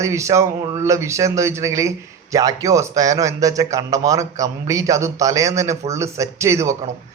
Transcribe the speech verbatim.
വിഷമുള്ള വിഷയം എന്താ വെച്ചിട്ടുണ്ടെങ്കിൽ ജാക്കിയോ സ്പാനോ എന്താ വെച്ചാൽ കണ്ടമാനം കംപ്ലീറ്റ് അതും തലേന്ന് തന്നെ ഫുള്ള് സെറ്റ് ചെയ്ത് വെക്കണം.